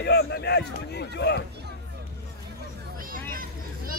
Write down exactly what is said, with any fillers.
На мяч, не идем!